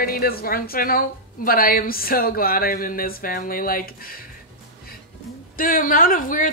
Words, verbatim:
pretty dysfunctional, but I am so glad I'm in this family. Like, the amount of weird